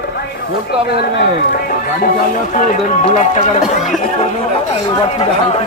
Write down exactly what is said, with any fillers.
করতে হবে হেলমেট। গাড়ি চালাচ্ছ দেড় দু লাখ টাকার একটা হেলমেট করে নেবো, ওভার স্পিডে হাই